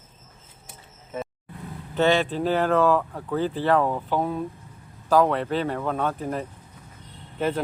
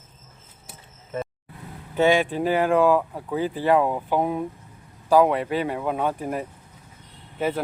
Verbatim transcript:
cái thì này rồi quý thì giàu phong tao về bên mày vào nó thì này cái